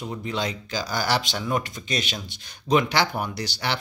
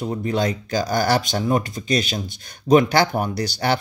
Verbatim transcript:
So it would be like uh, apps and notifications. Go and tap on this apps